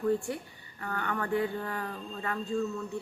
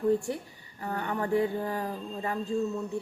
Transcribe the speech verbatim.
হয়েছে আমাদের রামজুর মন্দির